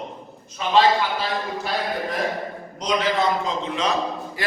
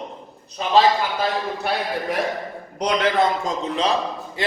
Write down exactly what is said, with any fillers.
সবাই খাতায় উঠায় দেবে বোর্ডের অঙ্কগুলো।